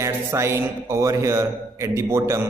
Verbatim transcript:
add sign over here at the bottom.